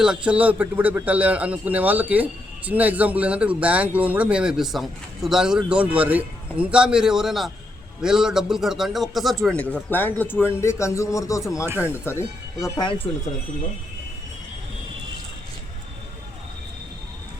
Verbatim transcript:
లక్షల్లో పెట్టుబడి పెట్టాలి అనుకునే వాళ్ళకి చిన్న ఎగ్జాంపుల్ ఏంటంటే బ్యాంక్ లోన్ కూడా మేము ఇప్పిస్తాం. సో దాని గురించి డోంట్ వర్రీ. ఇంకా మీరు ఎవరైనా వేలలో డబ్బులు కడతా అంటే ఒక్కసారి చూడండి, ఇక్కడ ప్లాంట్లో చూడండి, కన్జ్యూమర్తో ఒకసారి మాట్లాడండి. సరే ఒక ప్లాంట్ చూడండి సార్. యాక్చువల్గా